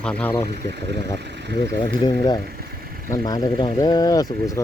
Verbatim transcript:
พันห้าร้อยสิบเจ็ดครับพี่น้องครับนี่ก็วันที่หนึ่งได้มันหมายได้พี่น้องเด้อสุขสุข